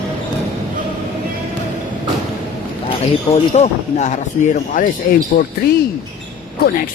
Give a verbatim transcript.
Kakahipo dito. Hinaharas ni Jerome Calles. Aim for three. Connects